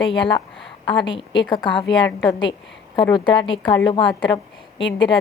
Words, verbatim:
చేస్తే ఎలా అని ఇక కావ్య అంటుంది. ఇక రుద్రాని కళ్ళు మాత్రం ఇందిర